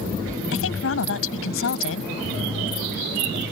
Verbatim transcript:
I think Ronald ought to be consulted.